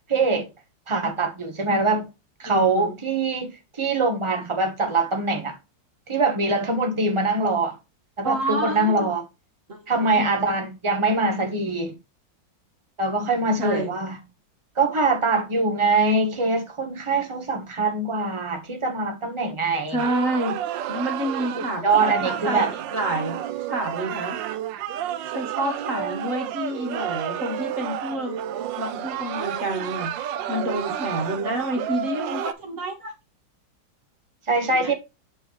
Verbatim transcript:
พระเอกผ่าตัดอยู่ใช่ไหมแล้วแบบเขาที่ที่โรงพยาบาลเขาแบบจัดรับตำแหน่งอะที่แบบมีรัฐมนตรีมานั่งรออะแล้วอ๋แบบทุกคนนั่งรออทำไมอาจารย์ยังไม่มาสักทีเราก็ค่อยมาเฉใช่ลยว่าก็ผ่าตัดอยู่ไงเคสคนไข้เขาสำคัญกว่าที่จะมารับตำแหน่งไงใช่มันจะมีฉากยอที่ดอันประนี้ทับใจคือแบบหลายฉากเลยนะฉันชอบฉากด้วยที่อีหมอคนที่เป็นผู้บังคับผู้อำนวยการเนี่ยมันโดนแฉบนหน้าเวทีได้ยังไงก็จำได้นะใช่ใช่ที่